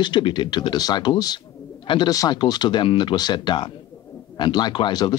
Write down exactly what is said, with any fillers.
distributed to the disciples, and the disciples to them that were set down, and likewise of the